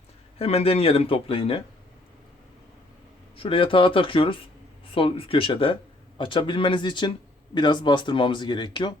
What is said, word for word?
Hemen deneyelim topla iğne. Şuraya yatağa takıyoruz. Sol üst köşede. Açabilmeniz için biraz bastırmamız gerekiyor.